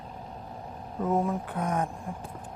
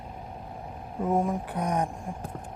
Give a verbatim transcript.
รูมันขาด